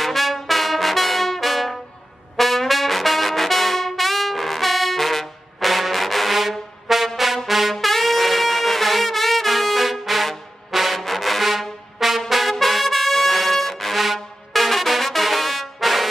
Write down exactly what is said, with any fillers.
(no speech)